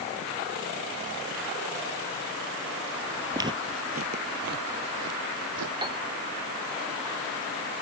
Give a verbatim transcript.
(no speech)